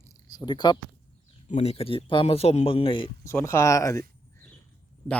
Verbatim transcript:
สวัสดีครับมื้อนี้ก็สิพามาชมเบิ่งไอ้สวนคาไอ้ด่าง